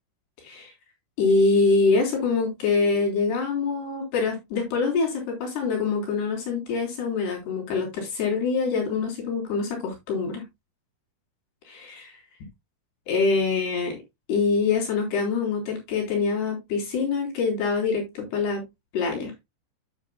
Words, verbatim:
Y eso como que llegamos, pero después los días se fue pasando, como que uno no sentía esa humedad, como que a los tercer día ya uno así como que uno se acostumbra. Eh, y eso, nos quedamos en un hotel que tenía piscina que daba directo para la playa.